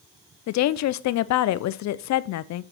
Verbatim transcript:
The dangerous thing about it was that it said nothing.